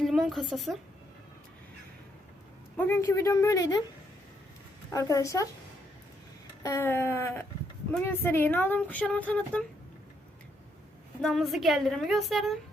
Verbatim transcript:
Limon kasası. Bugünkü videom böyleydi arkadaşlar. Ee, bugün size yeni aldığım kuşlarımı tanıttım. Damızlık yerlerimi gösterdim.